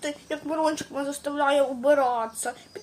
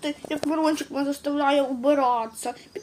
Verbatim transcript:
як Мирончик заставляє убиратися.